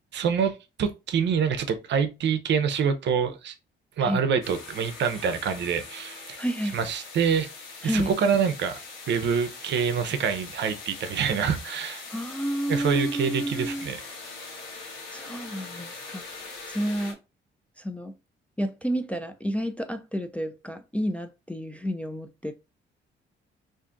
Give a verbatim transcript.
その時になんかちょっと アイティー 系の仕事を、まあ、アはい。ルバイト、まあ、インターンみたいな感じではいはい。しまして、でそこはい。からなんかウェブ系の世界に入っていったみたいな あそういう経歴ですね。あ、そうなんですか。それは、その、やってみたら意外と合ってるというか、いいなっていうふうに思って